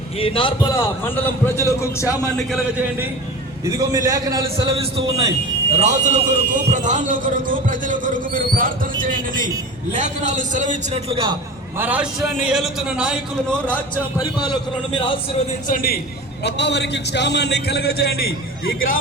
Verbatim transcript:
ఈ నార్పల మండలం ప్రజలకు క్షేమాన్ని కలగజేయండి. ఇదిగో మీ లేఖనాలు సెలవిస్తూ ఉన్నాయి. రాజుల కొరకు, ప్రధానుల కొరకు, ప్రజల కొరకు మీరు ప్రార్థన చేయండి. లేఖనాలు సెలవిచ్చినట్లుగా మా రాష్ట్రాన్ని ఏలుతున్న నాయకులను, రాజ్య పరిపాలకులను మీరు ఆశీర్వదించండి. వారికి క్షేమాన్ని కలగజేయండి. ఈ గ్రామ